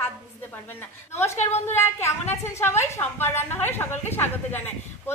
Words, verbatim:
স্বাদ বুঝতে পারবেন না। নমস্কার বন্ধুরা, কেমন আছেন সবাই? সম্পার রান্নাঘরে সকলকে স্বাগত জানাই।